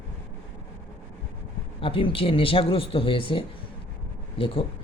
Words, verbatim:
আফিম খেয়ে নেশাগ্রস্ত হয়েছে লেখক।